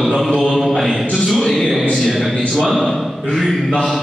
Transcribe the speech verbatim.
Lambon ani chu chu ege ong sia kan ni chuan rin na